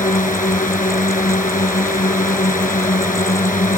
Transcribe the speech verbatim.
(no speech)